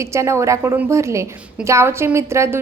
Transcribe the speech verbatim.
तिच्या नवऱ्याकडून भरले. गावचे मित्र